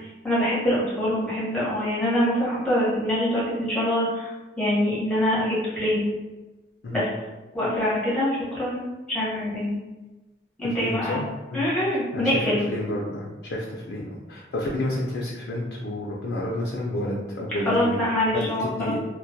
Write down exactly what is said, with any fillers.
أنا باحب الأطفال وباحب آه، يعني أنا مثلًا حاطة في دماغي target إن شاء الله يعني إن أنا أجيب طفلين بس، اهم. وأقفل على كده شكرًا مش عايزة حاجة تاني. أنت إيه طفلين بقى؟ صح؟ إمم، إمم، أنا شايف نقفل. طفلين برضه، آه، شايف طفلين آه. طب افرضي مثلًا أنتِ نِفْسِك في بنت وربنا أراد مثلًا بولد أو خلاص بنتين، لأ معلش هل هو خلاص. تدّي